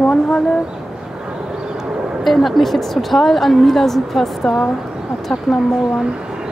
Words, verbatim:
Turnhalle. Erinnert mich jetzt total an Mila Superstar, Attac Number One.